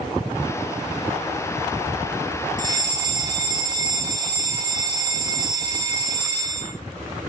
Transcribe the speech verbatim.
(no speech)